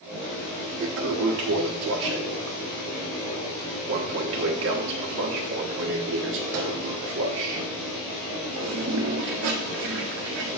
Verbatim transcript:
it could work toward flushing. one point two eight gallons per flush, four point eight liters per flush.